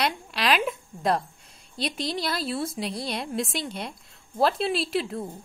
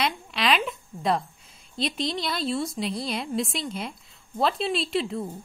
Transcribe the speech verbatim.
N and the, ये तीन यहाँ यूज नहीं है, मिसिंग है. What you need to do,